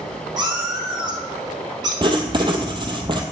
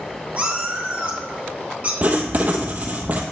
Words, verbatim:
(no speech)